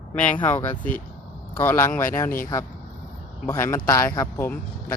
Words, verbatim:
แมงเห่าก็สิเกาะรังไว้แนวนี้ครับบ่ให้มันตายครับผม